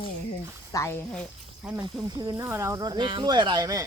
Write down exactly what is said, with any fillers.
ใส่ให้ให้มันชุ่มชื้นเนาะเรารดน้ำนี่กล้วยอะไรแม่